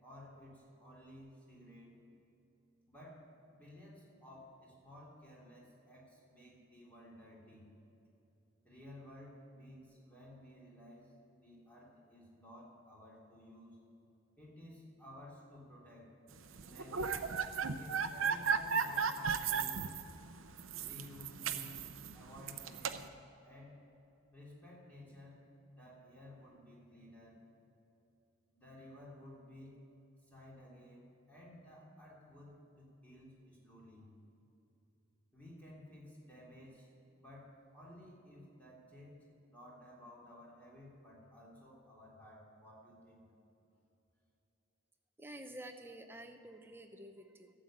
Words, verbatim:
or it's only cigarette. But billions of small careless acts make the world dirty. Real world means when we realize the earth is not ours to use, it is ours to protect. Then, if everyone tries to live clean, avoid waste, and respect nature, the air would be cleaner, the river would be shine again, and the earth would heal slowly. We can fix damage, but only if the change not about our habit but also our heart. What do you think? Yeah, exactly. I totally agree with you.